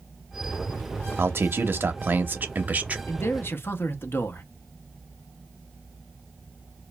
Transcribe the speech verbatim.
I'll teach you to stop playing such impish tricks. And there is your father at the door.